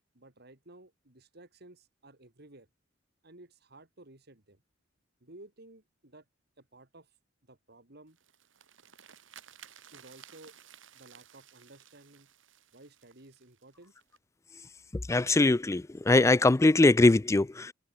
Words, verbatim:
But right now, distractions are everywhere and it's hard to reset them. Do you think that a part of the problem is also the lack of understanding why study is important? Absolutely. I, I completely agree with you.